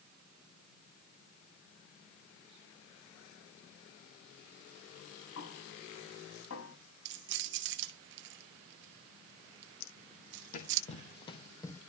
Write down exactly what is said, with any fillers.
(no speech)